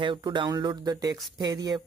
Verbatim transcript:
have to download the TextFairy app.